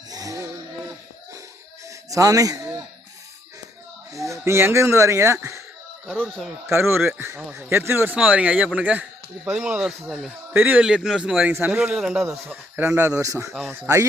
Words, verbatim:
சாமி நீங்கள் எங்கேருந்து வரீங்க? கரூர் சாமி. கரூர். எத்தனை வருஷமாக வரீங்க ஐயப்பனுக்கு? இது பதிமூணாவது வருஷம் சாமி. பெரியவெள்ளி எத்தனை வருஷமா வரீங்க சாமி? ரெண்டாவது வருஷம். ரெண்டாவது வருஷம் ஐயா